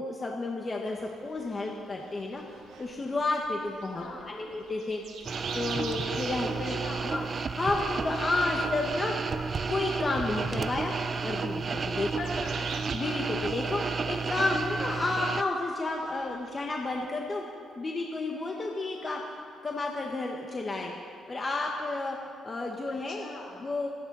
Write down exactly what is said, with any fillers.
सब में मुझे अगर सपोज़ हेल्प करते हैं ना, तो शुरुआत में तो बहुत गाने मिलते थे। तो मेरा हस्बैंड हाँ, तो आज तक ना कोई काम नहीं करवाया और बीवी को तो देखो बीवी को तो देखो एक काम हो ना, आप ना ऑफिस जा अ, जाना बंद कर दो, बीवी को ही बोल दो कि ये काम कमा कर घर चलाए, पर आप अ, अ, जो है वो